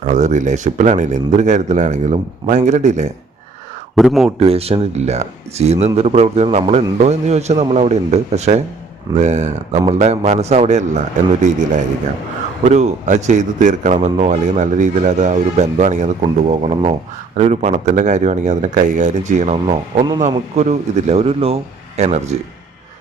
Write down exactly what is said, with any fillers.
അത് റിലേഷൻഷിപ്പിലാണെങ്കിലും എന്തൊരു കാര്യത്തിലാണെങ്കിലും ഭയങ്കര ഡിലേ, ഒരു മോട്ടിവേഷൻ ഇല്ല. ചെയ്യുന്ന എന്തൊരു പ്രവൃത്തിയാണ് നമ്മളുണ്ടോ എന്ന് ചോദിച്ചാൽ നമ്മളവിടെ ഉണ്ട്, പക്ഷേ നമ്മളുടെ മനസ്സ് അവിടെയല്ല എന്നൊരു രീതിയിലായിരിക്കാം. ഒരു അത് ചെയ്ത് തീർക്കണമെന്നോ അല്ലെങ്കിൽ നല്ല രീതിയിൽ അത് ആ ഒരു ബന്ധമാണെങ്കിൽ അത് കൊണ്ടുപോകണമെന്നോ അല്ലെങ്കിൽ ഒരു പണത്തിൻ്റെ കാര്യമാണെങ്കിൽ അതിനെ കൈകാര്യം ചെയ്യണമെന്നോ ഒന്നും നമുക്കൊരു ഇതില്ല. ഒരു ലോ എനർജി